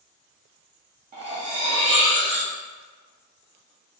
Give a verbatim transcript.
(no speech)